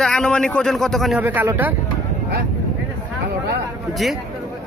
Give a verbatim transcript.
আনুমানিক ওজন কতখানি হবে কালোটা? জি